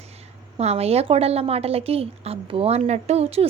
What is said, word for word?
మామయ్య కోడళ్ళ మాటలకి అబ్బో అన్నట్టు చూసి